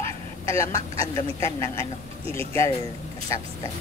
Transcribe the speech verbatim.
talamak ang gamitan ng ano illegal na substance.